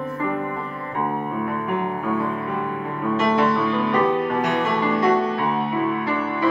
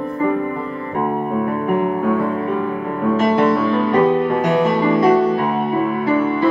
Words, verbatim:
(no speech)